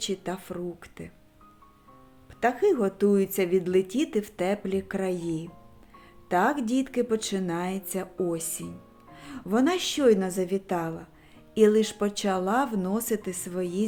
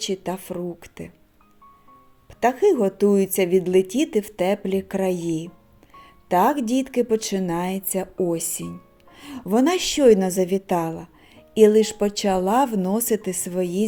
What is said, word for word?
овочі та фрукти. Птахи готуються відлетіти в теплі краї. Так, дітки, починається осінь. Вона щойно завітала і лиш почала вносити свої